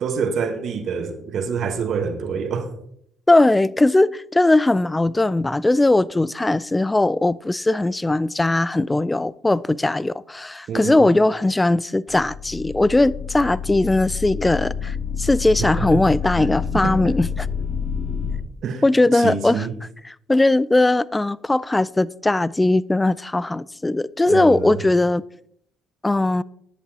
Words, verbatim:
都是有在立的，可是还是会很多油。对，可是就是很矛盾吧，就是我煮菜的时候，我不是很喜欢加很多油或者不加油，可是我又很喜欢吃炸鸡。我觉得炸鸡真的是一个世界上很伟大一个发明。我觉得我我觉得嗯、呃、Popeyes 的炸鸡真的超好吃的，就是我觉得嗯。